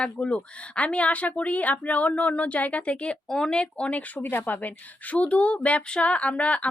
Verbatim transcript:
প্রোডাক্টগুলো আমি আশা করি আপনারা অন্য অন্য জায়গা থেকে অনেক অনেক সুবিধা পাবেন। শুধু ব্যবসা আমরা